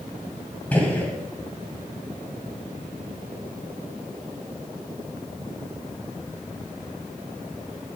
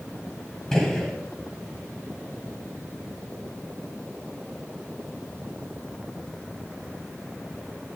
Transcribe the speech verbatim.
(no speech)